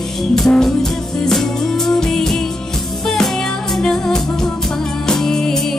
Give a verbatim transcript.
दो लफ्जों में ये बयां ना हो पाए।